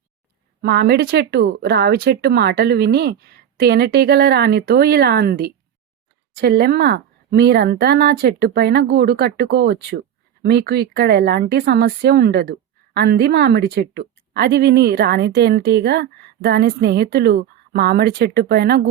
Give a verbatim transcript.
మామిడి చెట్టు రావి చెట్టు మాటలు విని తేనెటీగల రాణితో ఇలా అంది. చెల్లెమ్మ, మీరంతా నా చెట్టు పైన గూడు కట్టుకోవచ్చు. మీకు ఇక్కడ ఎలాంటి సమస్య ఉండదు అంది మామిడి చెట్టు. అది విని రాణి తేనెటీగ దాని స్నేహితులు మామిడి చెట్టు పైన